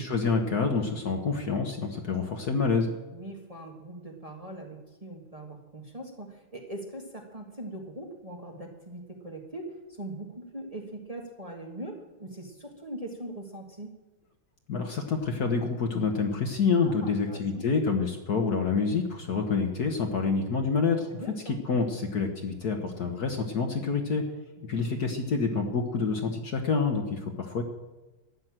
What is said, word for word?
Choisir un cadre où on se sent en confiance, sinon ça peut renforcer le malaise. Oui, il faut un groupe de parole avec qui on peut avoir confiance, quoi. Et est-ce que certains types de groupes ou encore d'activités collectives sont beaucoup plus efficaces pour aller mieux ou c'est surtout une question de ressenti? Mais alors certains préfèrent des groupes autour d'un thème précis, hein, d'autres Ah, des vas-y, activités comme le sport ou alors la musique pour se reconnecter sans parler uniquement du mal-être. c'est En bien fait, ce ça. qui compte, c'est que l'activité apporte un vrai sentiment de sécurité. Et puis l'efficacité dépend beaucoup de ressenti de chacun, hein, donc il faut parfois